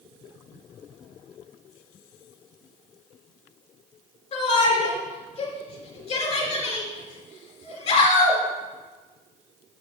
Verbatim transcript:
(no speech)